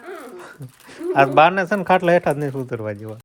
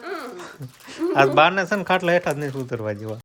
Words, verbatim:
આ બારને છે ને ખાટલા હેઠા જ નહીં ઉતરવા જેવા.